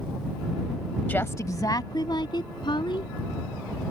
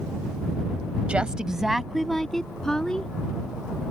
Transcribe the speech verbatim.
Just exactly like it, Polly?